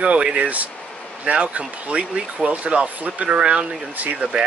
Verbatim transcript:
Go, it is now completely quilted. I'll flip it around and you can see the back.